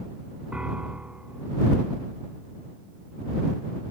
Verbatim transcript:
(no speech)